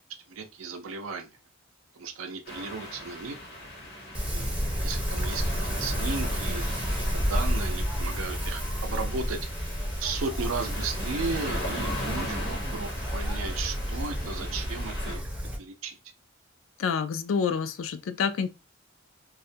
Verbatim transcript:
редкие заболевания. Потому что они тренируются на них. Если там есть какие-то снимки, данные, они помогают их обработать в сотню раз быстрее и очень понять, что это, зачем это, как лечить. Так, здорово. Слушай, ты так